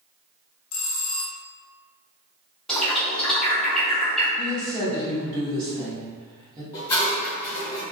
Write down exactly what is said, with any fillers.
He has said that he will do this thing. It